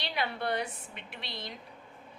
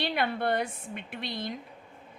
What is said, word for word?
numbers between